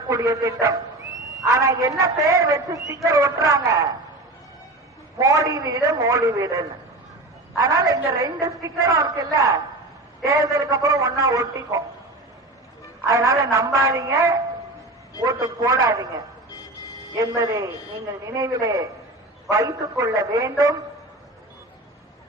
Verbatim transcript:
கூடிய திட்டம். ஆனா என்ன பேர் வச்சு ஸ்டிக்கர் ஒட்டுறாங்க? மோடி வீடு மோடி வீடுன்னு. அதனால இந்த ரெண்டு ஸ்டிக்கரும் இருக்குல்ல, தேர்தலுக்கு அப்புறம் ஒன்னா ஒட்டிக்கும். அதனால நம்பாதீங்க, ஓட்டு போடாதீங்க என்பதை நீங்கள் நினைவிலே வைத்துக் கொள்ள வேண்டும்.